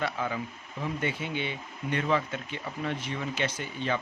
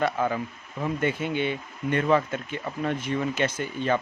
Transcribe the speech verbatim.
आरंभ। अब हम देखेंगे निर्वाह करके अपना जीवन कैसे यापन